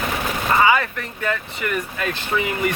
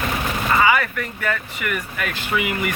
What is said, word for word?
I think that shit is extremely